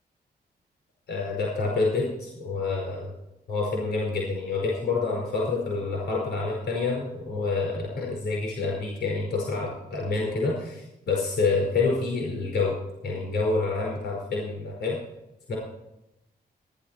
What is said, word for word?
آه، ده بتاع براد بيت، وهو فيلم جامد جدا يعني. هو بيحكي برضه عن فترة الحرب العالمية التانية، وإزاي الجيش الأمريكي يعني انتصر على الألمان وكده. بس آه، الحلو فيه الجو، يعني الجو العام بتاع الفيلم حلو.